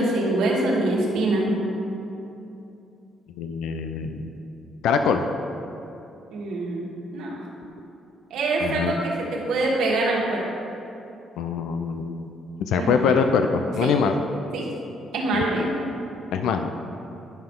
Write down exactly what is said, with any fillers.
sin hueso ni espina. Eh, caracol. Mm, no. Es algo que se te puede pegar al cuerpo. Mm, se puede pegar al cuerpo. Un Sí, animal. sí. Es malo, ¿eh? Es malo.